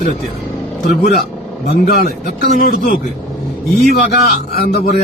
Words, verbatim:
ത്രിപുര, ബംഗാള് ഇതൊക്കെ നിങ്ങൾ എടുത്തു നോക്ക്. ഈ വക എന്താ പറയാ